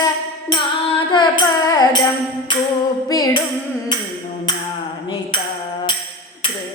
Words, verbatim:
നാഥപദം കൂപ്പിടുന്നു ഞാനിതാ